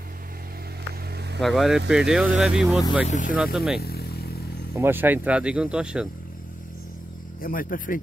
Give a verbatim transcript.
Agora ele perdeu, ele vai vir o outro, vai continuar também. Vamos achar a entrada aí que eu não tô achando. É mais pra frente.